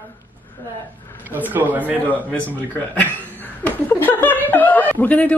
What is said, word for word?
That's cool. I made, a, made somebody cry. We're gonna do